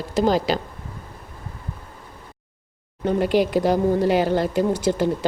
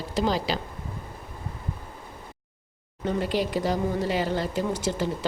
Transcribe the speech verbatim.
എടുത്ത് മാറ്റാം. നമ്മുടെ കേക്ക് ഇതാ മൂന്ന് ലെയറിലായിട്ട് മുറിച്ചെടുത്തിട്ടുണ്ട്.